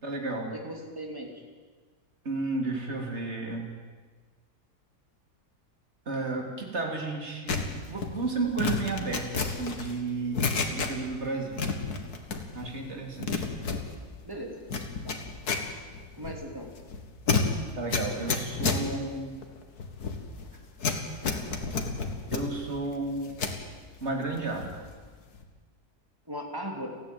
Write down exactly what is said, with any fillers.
Tá O que é legal. que você tem em mente? Hum, deixa eu ver. Ah, que tal a gente. v- Vamos ser uma coisa bem aberta, assim, de cultura do Brasil. Acho que é interessante. Beleza. Começa então. Tá legal. Eu sou. Eu sou uma grande árvore. Uma árvore?